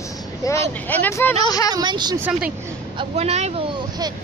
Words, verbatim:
Yeah, and, and if I will have mentioned something, uh, when I will hit